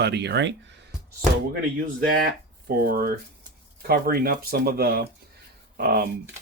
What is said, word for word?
putty, all right? So we're going to use that for covering up some of the um,